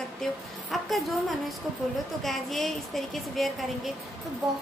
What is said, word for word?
सकते हो, आपका जो मन हो इसको बोलो। तो गाइस ये इस तरीके से वेयर करेंगे तो बहुत